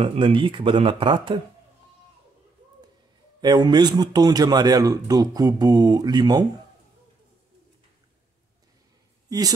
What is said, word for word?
Nanica, banana prata. É o mesmo tom de amarelo do cubo limão. E isso